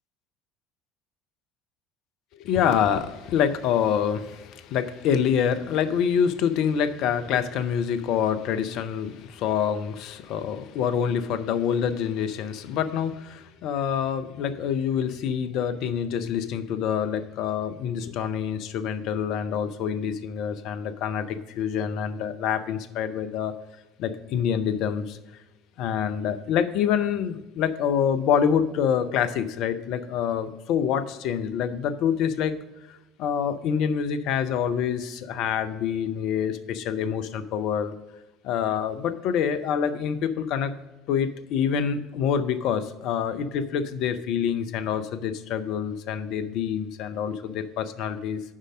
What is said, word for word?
Yeah, like uh like earlier, like we used to think like uh, classical music or traditional songs uh, were only for the older generations, but now uh like uh, you will see the teenagers listening to the like uh, Hindustani instrumental and also indie singers and the Carnatic fusion and uh, rap inspired by the like Indian rhythms, and uh, like even like uh, Bollywood uh, classics, right? Like uh, so what's changed? Like the truth is like uh, Indian music has always had been a special emotional power, uh, but today uh, like young people connect to it even more because uh, it reflects their feelings and also their struggles and their dreams and also their personalities.